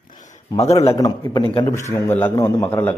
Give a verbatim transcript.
மகர லக்னம் இப்போ நீங்கள் கண்டுபிடிச்சிங்க, உங்கள் லக்னம் வந்து மகர லக்னம்.